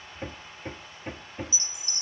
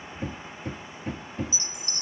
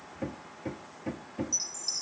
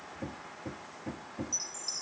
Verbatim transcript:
(no speech)